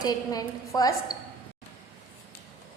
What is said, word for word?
Statement first.